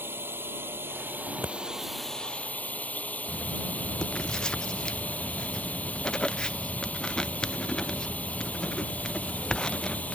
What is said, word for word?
(no speech)